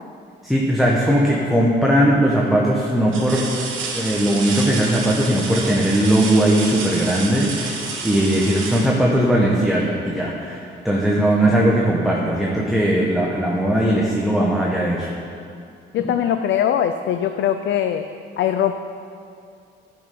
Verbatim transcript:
Sí, o sea, es como que compran los zapatos no por eh, lo bonito que sean zapatos, sino por tener el logo ahí súper grande y decir son zapatos Balenciaga y ya. Entonces no, no es algo que comparto. Siento que la, la moda y el estilo va más allá de eso. Yo también lo creo, este, yo creo que hay ropa